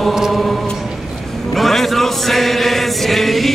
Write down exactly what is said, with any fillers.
Nuestros seres queridos.